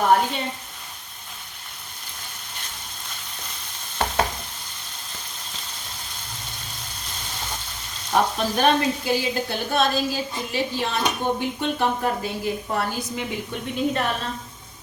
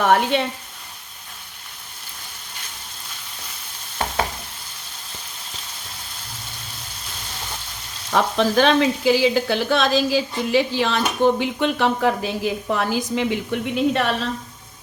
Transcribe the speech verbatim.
ਪਾ ਲਈਏ। अब पंद्रह मिनट के लिए ढक्कन लगा देंगे। चूल्हे की आंच को बिल्कुल कम कर देंगे, पानी इसमें बिल्कुल भी नहीं डालना।